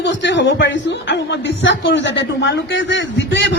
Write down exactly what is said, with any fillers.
বস্তুৱে হ'ব পাৰিছো আৰু মই বিশ্বাস কৰো যাতে তোমালোকে যে যিটোৱে